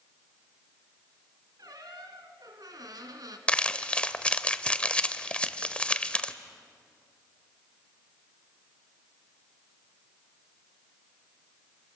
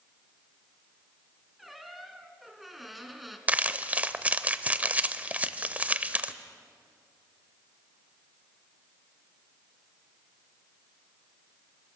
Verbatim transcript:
(no speech)